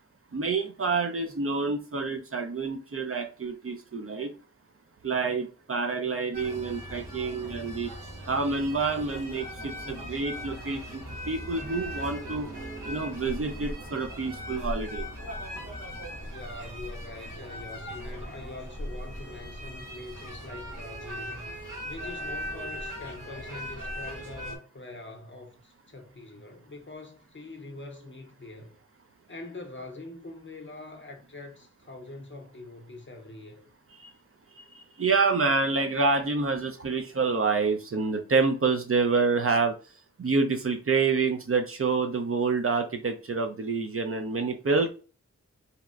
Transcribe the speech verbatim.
Main part is known for its adventure activities too, right? Like paragliding and trekking, and the calm environment makes it a great location for people who want to, you know, visit it for a peaceful holiday. Yeah, you are right, uh, Yasin. And I also want to mention places like Ranchi, which is known for its temples and is called the Prayag of Chhattisgarh because three rivers meet there. And the Rajin Kumbh Mela attracts thousands of devotees every year. Yeah, man, like Rajim has a spiritual vibes, and the temples they were have beautiful carvings that show the old architecture of the region, and many pil-